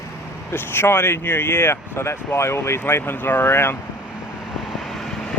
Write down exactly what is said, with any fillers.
It's Chinese New Year, so that's why all these lanterns are around.